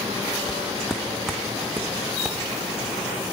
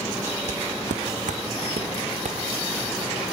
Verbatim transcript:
(no speech)